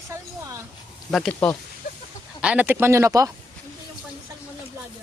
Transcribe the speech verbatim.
Sal mo ah. Bakit po? Ay, natikman nyo na po? Hindi yung pandesal mo na vlogger.